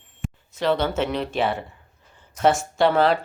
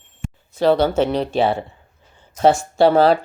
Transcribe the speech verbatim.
ശ്ലോകം തൊണ്ണൂറ്റിയാറ്. ഹസ്തമാ